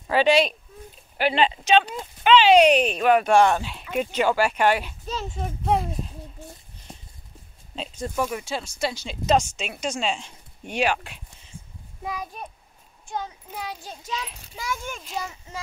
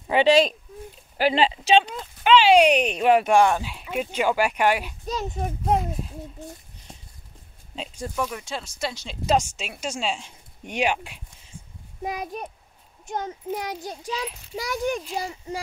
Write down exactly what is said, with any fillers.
Ready? No, jump! Hey! Well done. Good job, Echo. It's a bog of eternal stench and it does stink, doesn't it? Yuck. Magic jump, magic jump, magic jump, magic